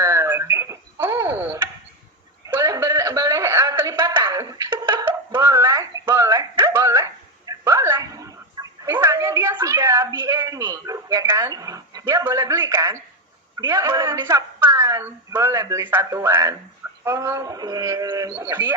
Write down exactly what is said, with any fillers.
Oh, boleh ber, boleh uh, kelipatan? Boleh, boleh, boleh, boleh. Misalnya dia sudah B A nih, ya kan? Dia boleh beli kan? Dia uh. boleh beli satuan, boleh beli satuan. Oke. Okay. Dia